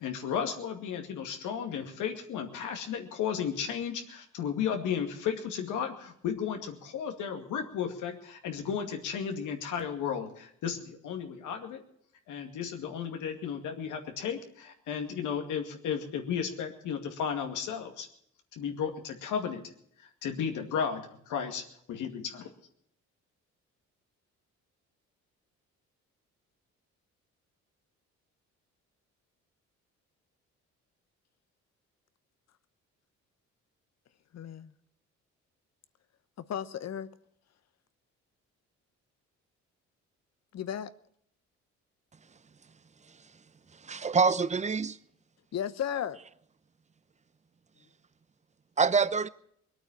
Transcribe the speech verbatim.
And for us who are being, you know, strong and faithful and passionate, causing change to where we are being faithful to God, we're going to cause that ripple effect, and it's going to change the entire world. This is the only way out of it, and this is the only way that, you know, that we have to take. And, you know, if if, if we expect, you know, to find ourselves to be brought into covenant, to be the bride of Christ when he returns. Amen. Apostle Eric, you back? Apostle Denise? Yes, sir. I got thirty